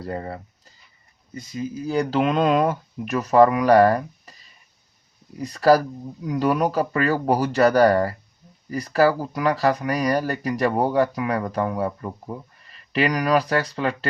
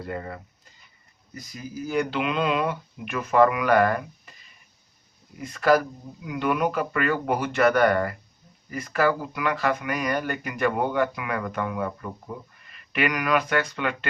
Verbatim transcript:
जाएगा। इसी ये दोनों जो फार्मूला है इसका दोनों का प्रयोग बहुत ज़्यादा है, इसका उतना खास नहीं है, लेकिन जब होगा तो मैं बताऊंगा आप लोग को। Tan inverse x plus